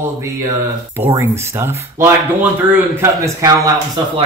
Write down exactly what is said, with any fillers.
all the uh, boring stuff, like going through and cutting this cowl out and stuff like